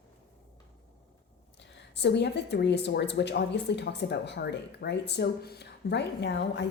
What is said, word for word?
So we have the Three of Swords, which obviously talks about heartache, right? So right now, I